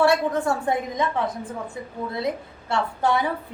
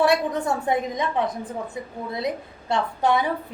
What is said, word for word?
കുറെ കൂടുതൽ സംസാരിക്കുന്നില്ല. കളക്ഷൻസ് കുറച്ച് കൂടുതൽ കഫ്താനും